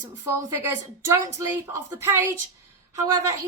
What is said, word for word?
Some form figures don't leap off the page. However, he